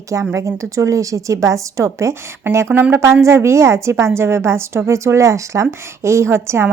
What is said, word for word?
আমরা কিন্তু চলে এসেছি বাস স্টপে, মানে এখন আমরা পাঞ্জাবি আছি, পাঞ্জাবে বাস স্টপে চলে আসলাম। এই হচ্ছে